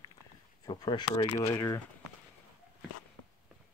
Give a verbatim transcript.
fuel pressure regulator.